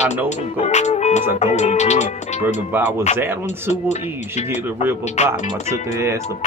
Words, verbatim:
I know them go. Once I go again, Bergenval was Adam to her Eve. She get a river bottom. I took her ass to